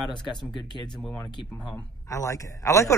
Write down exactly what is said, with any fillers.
Colorado's got some good kids, and we want to keep them home. I like it. I like yeah. what